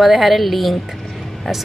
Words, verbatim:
Voy a dejar el link.